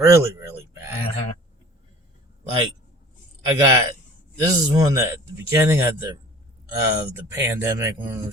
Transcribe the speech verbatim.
really, really bad. Uh-huh. Like, I got, this is one that at the beginning of the, of the pandemic, when we were